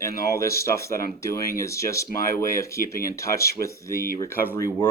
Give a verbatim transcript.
and all this stuff that I'm doing is just my way of keeping in touch with the recovery world.